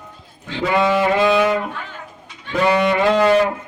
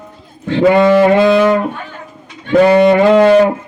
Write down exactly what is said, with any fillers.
स्वाहा स्वाहा